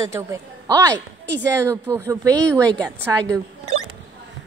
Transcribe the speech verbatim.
Little bit. Alright, it's a little bit big. We got tiger.